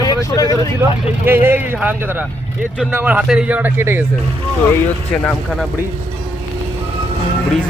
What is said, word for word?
এর জন্য আমার হাতের এই জায়গাটা কেটে গেছে। তো এই হচ্ছে নামখানা ব্রিজ ব্রিজ